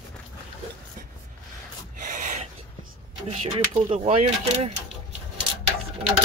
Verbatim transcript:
Make sure you pull the wire here.